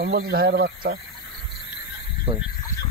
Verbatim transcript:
বলছে ভাইয়ের বাচ্চা।